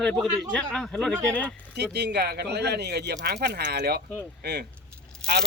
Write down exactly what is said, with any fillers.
อะไรปกติเนี่ยอ่ะรถเก๋งเนี่ยที่จริงกับกันระยะนี้ก็เหยียบหางพันหาแล้วเออ